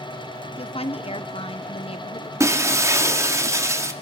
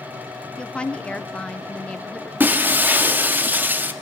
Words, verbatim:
You'll find the air fine in the neighborhood